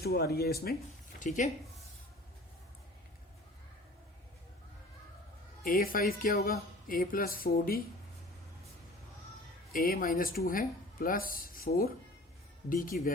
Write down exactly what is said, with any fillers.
To आ रही है इसमें, ठीक है। ए फाइव क्या होगा, ए प्लस फोर डी, ए माइनस टू है प्लस फोर डी की वैल्यू